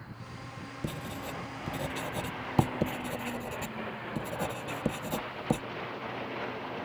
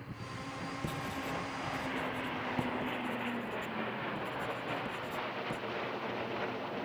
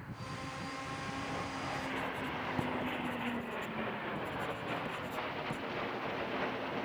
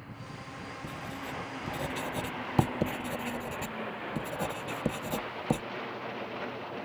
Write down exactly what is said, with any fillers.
(no speech)